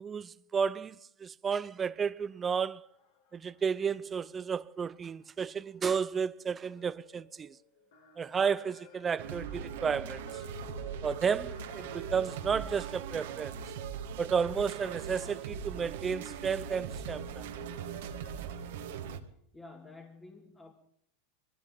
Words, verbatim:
whose bodies respond better to non vegetarian sources of protein, especially those with certain deficiencies or high physical activity requirements. For them, it becomes not just a preference, but almost a necessity to maintain strength and stamina. Yeah, that brings up